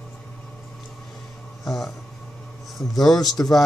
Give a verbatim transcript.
Uh, those devices